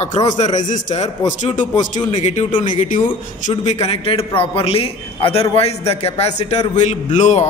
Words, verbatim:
across the resistor, positive to positive, negative to negative should be connected properly, otherwise the capacitor will blow off.